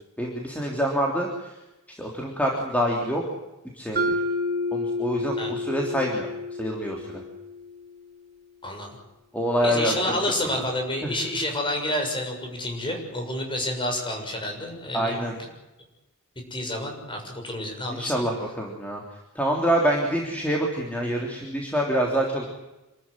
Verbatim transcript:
Benim de bir sene vizem vardı. İşte oturum kartım dahil yok. üç senedir. Onu, o yüzden evet. O süre saymıyor. Sayılmıyor o süre. Anladım. O olaylar inşallah alırsın bakalım. Bir işe, işe falan girersen okul bitince. Okul bitmesine de az kalmış herhalde. Aynen. Bittiği zaman artık oturum izni alırsın. İnşallah bakalım ya. Tamamdır abi, ben gideyim şu şeye bakayım ya. Yarın şimdi iş var, biraz daha çalışayım.